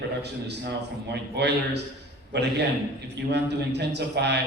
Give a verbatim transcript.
Production is now from white boilers. But again, if you want to intensify